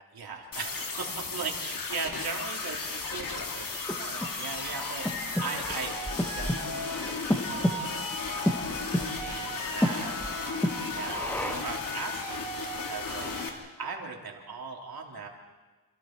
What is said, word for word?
Yeah. Like, yeah, generally the pictures yeah, yeah, but I I yeah, that's why I was asking because, like, I would have been all on that